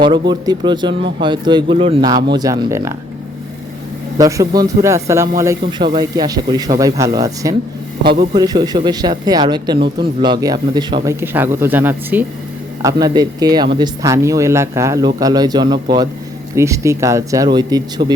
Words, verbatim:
পরবর্তী প্রজন্ম হয়তো এগুলোর নামও জানবে না। দর্শক বন্ধুরা, আসসালামু আলাইকুম সবাইকে, আশা করি সবাই ভালো আছেন। খবরঘুরে শৈশবের সাথে আরও একটা নতুন ব্লগে আপনাদের সবাইকে স্বাগত জানাচ্ছি। আপনাদেরকে আমাদের স্থানীয় এলাকা, লোকালয়, জনপদ, কৃষ্টি, কালচার, ঐতিহ্য